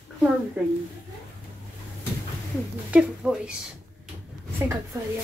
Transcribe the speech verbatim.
Clothing. Different voice. I think I prefer the